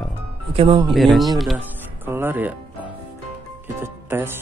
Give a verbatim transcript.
Oke Mang, ini udah kelar ya. Kita tes